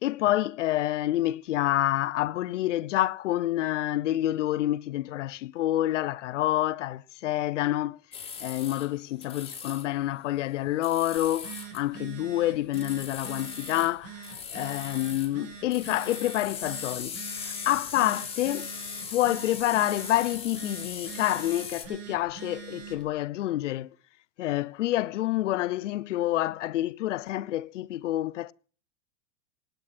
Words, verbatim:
e poi eh, li metti a, a bollire già con eh, degli odori, metti dentro la cipolla, la carota, il sedano, eh, in modo che si insaporiscono bene, una foglia di alloro, anche due dipendendo dalla quantità, ehm, e, li fa, e prepari i fagioli. A parte puoi preparare vari tipi di carne che a te piace e che vuoi aggiungere. Eh, qui aggiungono ad esempio ad- addirittura sempre è tipico un pezzo